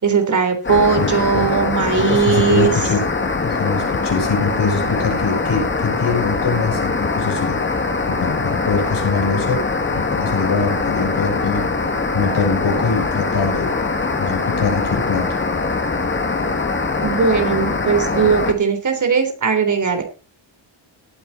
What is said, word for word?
que se trae pollo, Eso sí lo maíz. escuché, eso lo escuché. Si me puedes explicar qué, qué, qué tiene o cómo es el proceso de- para, para poder cocinarlo eso, para celebrar, para yo poder eh, comentar un poco y tratar de, de replicar aquí el plato. Bueno, pues lo que tienes que hacer es agregar